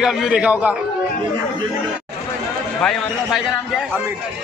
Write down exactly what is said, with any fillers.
का व्यू देखा होगा। भाई हमारे भाई का नाम क्या है? अमित।